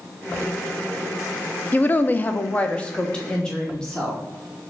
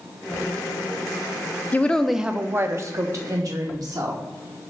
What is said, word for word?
He would only have a wider scope to injure himself.